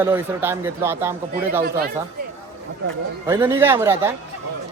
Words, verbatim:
चलो इसरो टाइम घेतलो आता आमका पुढे जाऊचा असा पहिलं निघाय मरे आता